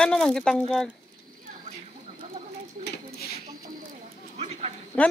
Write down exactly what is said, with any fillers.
Ano man kitanggal?